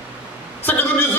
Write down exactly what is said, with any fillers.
C'est que nous disons